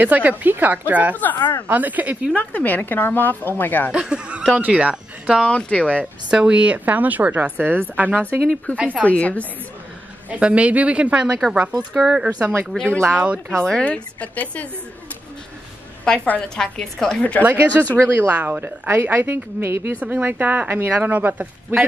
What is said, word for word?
It's like a peacock dress. What's up with the arms? On the, if you knock the mannequin arm off, oh my god. Don't do that. Don't do it. So we found the short dresses. I'm not seeing any poofy sleeves. But maybe we can find like a ruffle skirt or some like really loud no color. Sleeves, but this is by far the tackiest color for dress. Like it's just really loud. I, I think maybe something like that. I mean, I don't know about the... We